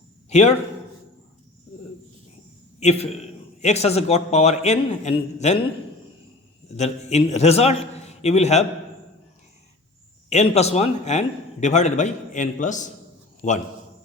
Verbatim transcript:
Here, if x has got power n, and then the in result you will have n plus one and divided by n plus one.